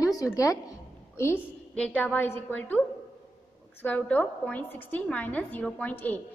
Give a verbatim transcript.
values you get is delta y is equal to square root of zero point six zero minus zero point eight.